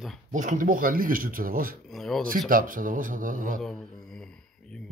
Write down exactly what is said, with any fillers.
Was kommt die Woche? Ein Liegestütz oder was? Ja, Sit-Ups oder was? Oder? Ja, da,